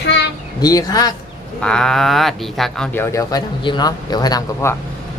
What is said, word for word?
ค่ะดีคักป้าดีคักเอาเดี๋ยวเดี๋ยวค่อยทำยิ้มเนาะเดี๋ยวค่อยทำกับพ่อ